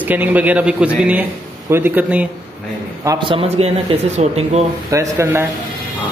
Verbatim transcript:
Scanning वगैरह भी कुछ नहीं, भी नहीं है, कोई दिक्कत नहीं है। नहीं, नहीं। आप समझ गए ना कैसे शॉर्टिंग को ट्रेस करना है।